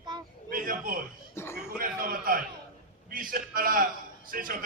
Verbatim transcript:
Meia Boa, que começa a batalha. Bicha para seis